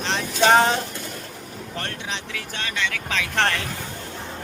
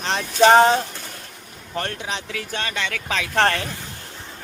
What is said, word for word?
आजचा हॉल्ट रात्रीचा डायरेक्ट पायथा आहे.